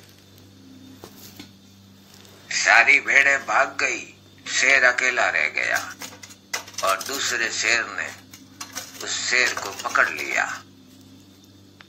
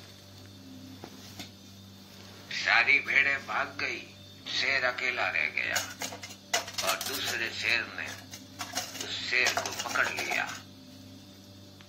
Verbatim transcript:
सारी भेड़ें भाग गई, शेर अकेला रह गया और दूसरे शेर ने उस शेर को पकड़ लिया।